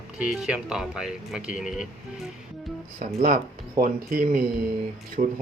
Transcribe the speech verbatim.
ที่เชื่อมต่อไปเมื่อกี้นี้สำหรับคนที่มีชุดโฮ